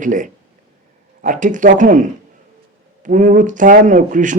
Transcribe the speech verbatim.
দেখলে। আর ঠিক তখন পুনরুত্থান ও কৃষ্ণ